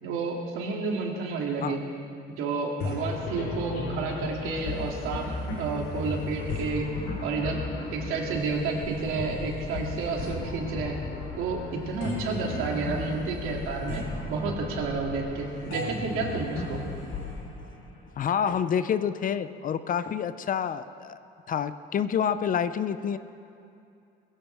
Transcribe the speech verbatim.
वो समुद्र मंथन वाली हाँ। लगी थी, जो भगवान शिव को खड़ा करके और सांप अ, को लपेट के, और इधर एक साइड से देवता खींच रहे हैं, एक साइड से असुर खींच रहे हैं। वो इतना अच्छा दर्शाया गया है मूर्ति के अवतार में, बहुत अच्छा लगा वो देख के। देखे थे क्या तुम उसको? हाँ, हम देखे तो थे और काफी अच्छा था, क्योंकि वहाँ पे लाइटिंग इतनी